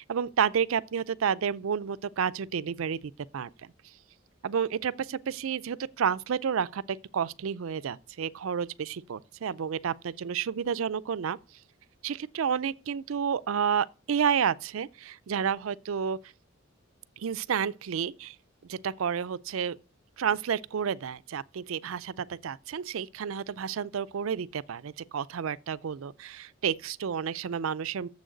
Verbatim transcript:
এবং তাদেরকে আপনি হয়তো তাদের মন মতো কাজও ডেলিভারি দিতে পারবেন। এবং এটার পাশাপাশি যেহেতু ট্রান্সলেটর রাখাটা একটু কস্টলি হয়ে যাচ্ছে, খরচ বেশি পড়ছে এবং এটা আপনার জন্য সুবিধাজনকও না। সেক্ষেত্রে অনেক কিন্তু আ এআই আছে যারা হয়তো ইনস্ট্যান্টলি যেটা করে হচ্ছে ট্রান্সলেট করে দেয় যে আপনি যে ভাষাটাতে চাচ্ছেন সেইখানে হয়তো ভাষান্তর করে দিতে পারে যে কথাবার্তাগুলো। টেক্সটও অনেক সময় মানুষের